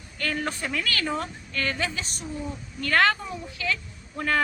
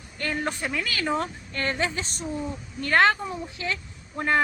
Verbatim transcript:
en lo femenino, eh, desde su mirada como mujer, una